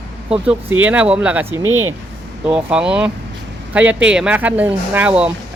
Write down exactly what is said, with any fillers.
ครบทุกสีนะผมแล้วก็สิมีตัวของคายาเต้มาคันหนึ่งนะครับผม